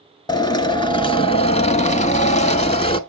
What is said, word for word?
(no speech)